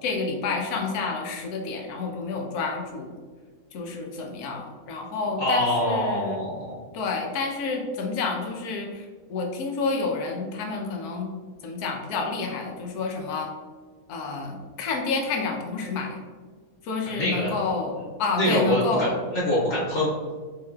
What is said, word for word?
这个礼拜上下了十个点，然后我就没有抓住，就是怎么样。然后，但是哦，对，但是怎么讲，就是我听说有人他们可能怎么讲比较厉害的，就说什么呃看跌看涨同时买，说是能那个够啊，对，那个我不敢，能够。那个我不敢碰。